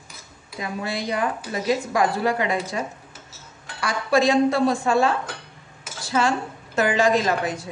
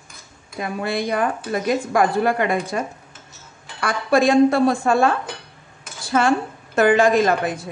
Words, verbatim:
त्यामुळे या लगेच बाजूला काढायच्यात. आतपर्यंत मसाला छान तळला गेला पाहिजे.